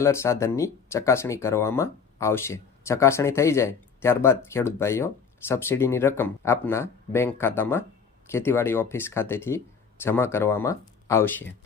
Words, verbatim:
Solar સાધનની ચકાસણી કરવામાં આવશે। ચકાસણી થઈ જાય ત્યારબાદ ખેડૂત ભાઈઓ સબસિડીની રકમ આપના બેંક ખાતામાં ખેતીવાડી ઓફિસ ખાતેથી જમા કરવામાં આવશે।